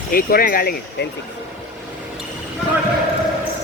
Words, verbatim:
eight four है निकालेंगे ten six